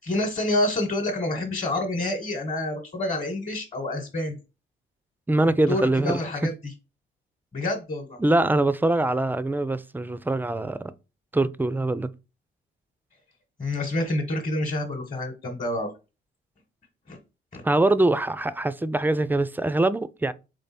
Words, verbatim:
في ناس تانية اصلا تقول لك انا ما بحبش العربي نهائي، انا بتفرج على انجليش او اسباني. ما انا كده خلي تركي بقى بالك. والحاجات دي. بجد والله. لا انا بتفرج على اجنبي بس مش بتفرج على تركي والهبل ده. مم، انا سمعت ان التركي ده مش اهبل وفي حاجات جامده قوي على فكره. انا برضو ح- ح- حسيت بحاجه زي كده بس اغلبه يعني